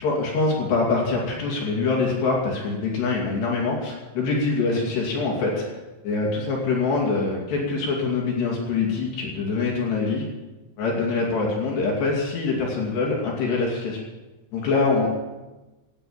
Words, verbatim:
Je pen je pense qu'on va partir plutôt sur les lueurs d'espoir parce que le déclin, il y en a énormément. L'objectif de l'association, en fait, c'est euh, tout simplement de, quelle que soit ton obédience politique, de donner ton avis, voilà, de donner la parole à tout le monde, et après, si les personnes veulent, intégrer l'association. Donc là, on,